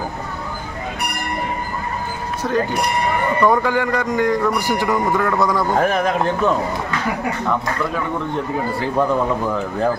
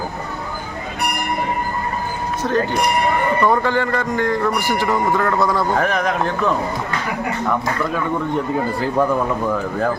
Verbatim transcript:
సరే ఏంటి పవన్ కళ్యాణ్ గారిని విమర్శించడం ముద్రగడ పద్మనాభం అదే అదే అక్కడ చెప్తాం ఆ ముద్రగడ గురించి ఎందుకంటే శ్రీపాద వల్లభ